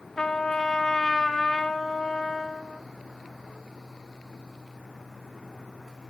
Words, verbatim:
(no speech)